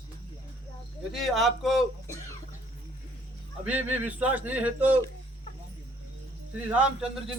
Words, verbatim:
यदि आपको अभी भी विश्वास नहीं है तो श्री रामचंद्र जी